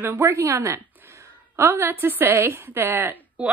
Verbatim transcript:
I've been working on that. All that to say that